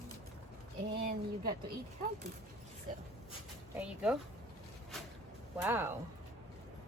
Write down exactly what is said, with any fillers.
and you got to eat healthy. So there you go. Wow.